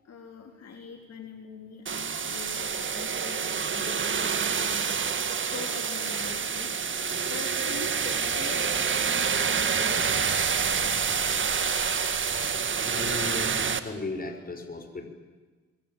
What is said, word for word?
Uh, I ate when a movie I watched recently felt so convincing. What did you think? The lead actress was pretty.